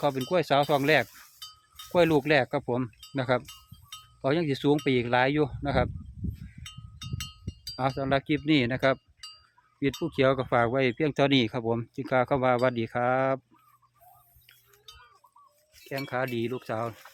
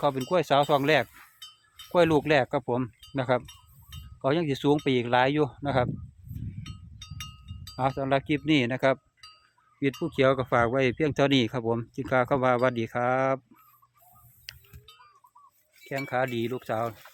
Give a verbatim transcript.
เขาเป็นกล้วยสาวทองแรกกล้วยลูกแรกครับผมนะครับเขายังสิสูงไปอีกหลายอยู่นะครับเอาสำหรับคลิปนี้นะครับวิทย์ผู้เขียวก็ฝากไว้เพียงเท่านี้ครับผมจิงกาเข้ามาสวัสดีครับแข้งขาดีลูกสาว